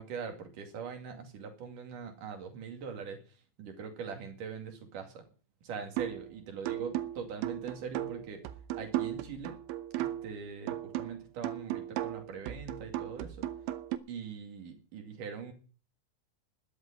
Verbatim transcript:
a quedar, porque esa vaina, así la pongan a, a dos mil dólares, yo creo que la gente vende su casa. O sea, en serio, y te lo digo totalmente en serio, porque aquí en Chile, este, justamente estaban ahorita con la preventa y todo eso, y, y dijeron